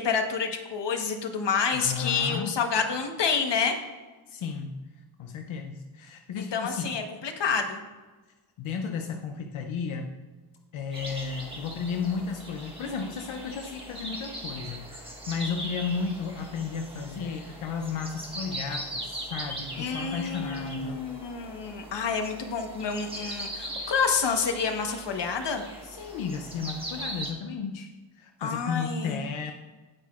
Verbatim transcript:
temperatura de coisas e tudo mais, ah. que o salgado não tem, né? Sim, com certeza. Porque, então, assim, assim, é complicado. Dentro dessa confeitaria, é, eu vou aprender muitas coisas. Por exemplo, você sabe que eu já sei fazer muita coisa, mas eu queria muito aprender a fazer aquelas massas folhadas, sabe? Eu sou hum, apaixonado. Ah, é muito bom comer um... um... croissant seria massa folhada? Sim, amiga, seria massa folhada, exatamente. Fazer Ai. com Nutella.